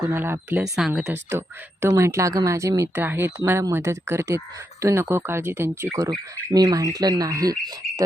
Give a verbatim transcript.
कुणाला आपलं सांगत असतो. तो म्हटला, अगं माझे मित्र आहेत, मला मदत करतात, तू नको काळजी त्यांची करू. मी म्हटलं नाही तर